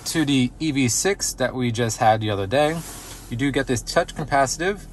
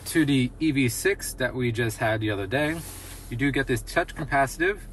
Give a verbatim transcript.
to the E V six that we just had the other day. You do get this touch capacitive